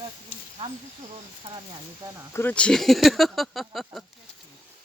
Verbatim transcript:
지금 잠수스러운 사람이 아니잖아. 그렇지.